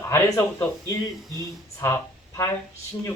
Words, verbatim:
아래서부터 일, 이, 사, 팔, 십육